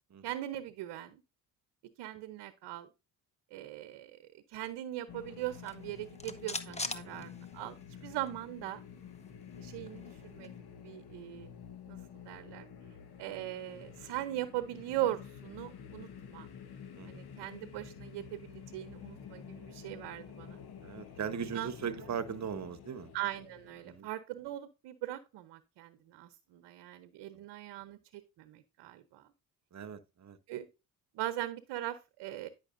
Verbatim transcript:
Hı hı. Kendine bir güven, bir kendinle kal. Eee, kendin yapabiliyorsan, bir yere gidebiliyorsan kararını al. Hiçbir zaman da şeyini düşürme gibi bir, iii, nasıl derler, eee, sen yapabiliyorsunu unutma. Hı Hani, hı. kendi başına yetebileceğini unutma gibi bir şey verdi bana. Evet, kendi Bundan gücümüzün sürekli sonra farkında olmamız, değil mi? Aynen Hı öyle. hı. Farkında olup bir bırakmamak kendini aslında, yani, bir elini ayağını çekmemek galiba. Evet, evet. Çünkü bazen bir taraf, eee